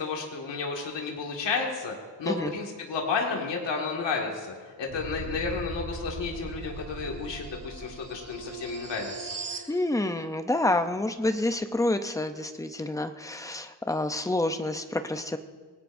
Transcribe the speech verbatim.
того, что у меня вот что-то не получается, но, в Мгм. принципе, глобально мне-то оно нравится. Это, на наверно, намного сложнее тем людям, которые учат, допустим, что-то, что им совсем не нравится. М, да, может быть, здесь и кроется действительно, а, сложность прокрасти